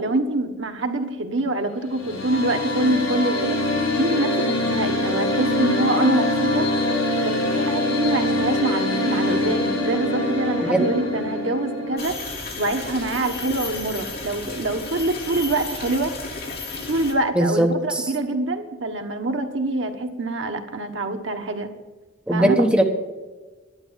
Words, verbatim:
لو أنتِ مع حد بتحبيه وعلاقتكم كنتم طول الوقت فُل الفُل كده، أنتِ نفسِك هتزهقي أو هتحسي إن هو آه أنا مبسوطة، بس في حاجات كتير ما عشتيهاش مع ال مع اللي قدامِك، زي بالضبط كده لمّا حد بجد؟ يقول لِك ده أنا هاتجوز كذا وأعيشها معاه على الحلوة والمَرّة، لو لو فضلت طول الوقت حلوة، طول الوقت أو لفترة بالضبط. كبيرة جدًا، فلمّا المَرّة تيجي هي هتحس إنها لأ، أنا اتعودت على حاجة، وبجد فاهمة؟ أنتِ لم